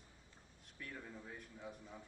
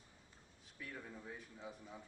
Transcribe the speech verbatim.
speed of innovation as an entrepreneur.